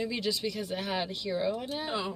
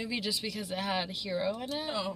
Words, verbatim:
Maybe just because it had Hero in it. Oh.